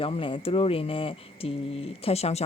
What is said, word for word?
ကြောင်းမလဲသူတို့တွေနဲ့ဒီခက်ရှောင်ရှောင်